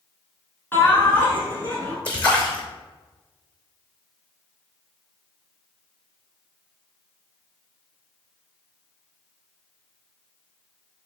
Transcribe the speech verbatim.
(no speech)